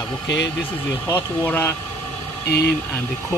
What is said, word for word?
Okay, this is the hot water in and the cold